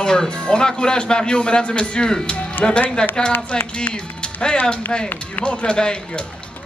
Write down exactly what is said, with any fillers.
On encourage Mario, mesdames et messieurs. Le beigne de quarante-cinq livres. Main à main, il monte le beigne.